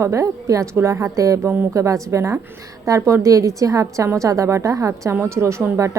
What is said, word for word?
হবে, পেঁয়াজগুলো হাতে এবং মুখে বাজবে না। তারপর দিয়ে দিচ্ছি হাফ চামচ আদা বাটা, হাফ চামচ রসুন বাটা,